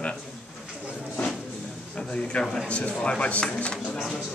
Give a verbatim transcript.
And there you go, it's a five by six.